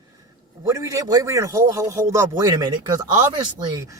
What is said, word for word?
what do we do? Wait, wait, hold, hold, hold up, wait a minute, because obviously